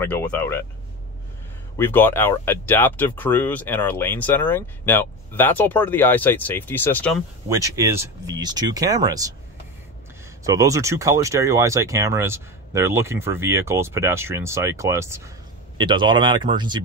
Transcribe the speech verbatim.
to go without it. We've got our adaptive cruise and our lane centering. Now, that's all part of the EyeSight safety system, which is these two cameras. So those are two color stereo EyeSight cameras. They're looking for vehicles, pedestrians, cyclists. It does automatic emergency